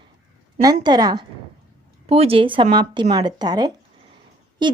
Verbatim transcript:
ನಂತರ ಪೂಜೆ ಸಮಾಪ್ತಿ ಮಾಡುತ್ತಾರೆ.